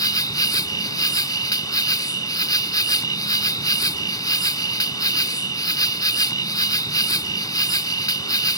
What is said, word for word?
(no speech)